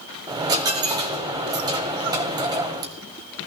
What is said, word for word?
(no speech)